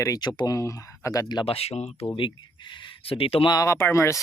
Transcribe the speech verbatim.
diretso pong agad labas yung tubig. So dito mga ka-farmers,